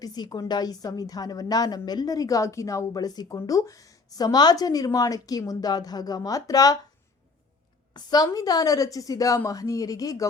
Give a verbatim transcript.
ರೂಪಿಸಿಕೊಂಡ ಈ ಸಂವಿಧಾನವನ್ನ ನಮ್ಮೆಲ್ಲರಿಗಾಗಿ ನಾವು ಬಳಸಿಕೊಂಡು ಸಮಾಜ ನಿರ್ಮಾಣಕ್ಕೆ ಮುಂದಾದಾಗ ಮಾತ್ರ ಸಂವಿಧಾನ ರಚಿಸಿದ ಮಹನೀಯರಿಗೆ